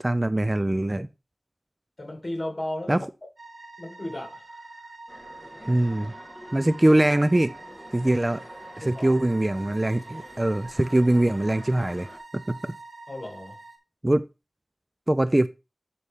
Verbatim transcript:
สร้างดาเมจให้เราเรื่อยแต่มันตีเราเบาแล้วๆแล้วมันอึดอ่ะอืมมันสกิลแรงนะพี่จริงๆแล้วสกิลวิ่งเวียงมันแรงเออสกิลวิ่งเวียงมันแรงชิบหายเลยเอาเหรอบูทปกติ